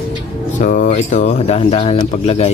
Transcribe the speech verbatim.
So ito, dahan-dahan lang paglagay.